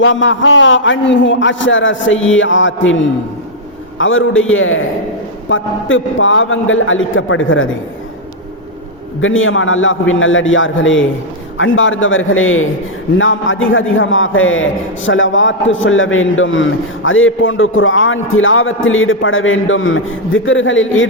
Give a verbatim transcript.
வ மஹா அன்ஹு அஷர ஸய்யிஆத்தின், அவருடைய பத்து பாவங்கள் அளிக்கப்படுகிறது. கண்ணியமான அல்லாஹுவின் நல்லடியார்களே, அன்பார்ந்தவர்களே, நாம் அதிக அதிகமாக ஸலவாத்து சொல்ல வேண்டும். அதே போன்று குர்ஆன் திலாவத்தில் ஈடுபட வேண்டும், திக்ர்களில் ஈடுபட